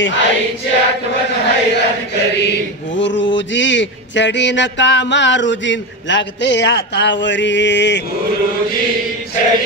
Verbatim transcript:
आईची आठवण हैराण करी गुरुजी छडी नका मारुजीन लागते हातावरी गुरुजी